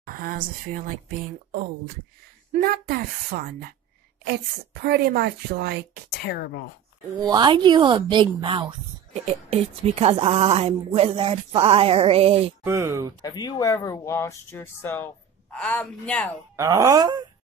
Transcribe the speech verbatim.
How does it feel like being old? Not that fun. It's pretty much, like, terrible. Why do you have a big mouth? It, it's because I'm Wizard Fiery. Boo, have you ever washed yourself? Um, no. Uh?